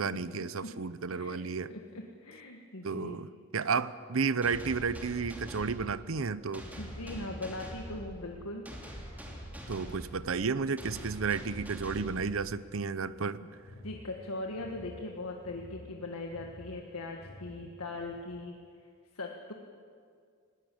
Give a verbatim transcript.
नहीं कि ऐसा फूड कलर वाली है। तो जी। क्या आप भी वैरायटी वैरायटी कचौड़ी बनाती हैं? तो जी हाँ, बनाती तो हूँ बिल्कुल। तो कुछ बताइए मुझे, किस किस वैरायटी की कचौड़ी बनाई जा सकती हैं घर पर? जी, कचौरियाँ तो देखिए बहुत तरीके की बनाई जाती है, प्याज की, दाल की, सत्तू